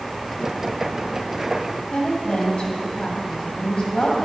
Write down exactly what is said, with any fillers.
And then to the captain, who's welcome.